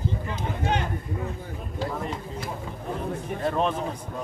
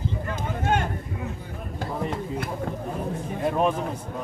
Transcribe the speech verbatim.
Bana yetiyor. E, razımız.